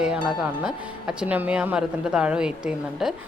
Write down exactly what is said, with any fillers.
ആണ് കാണുന്നത്. അച്ഛനും അമ്മയും ആ മരത്തിൻ്റെ താഴെ വെയിറ്റ് ചെയ്യുന്നുണ്ട്.